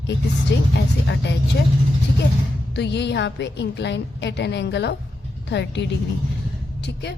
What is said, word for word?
एक स्ट्रिंग ऐसे अटैच है, ठीक है। तो ये यहाँ पे incline eight an angle of thirty degree, ठीक है।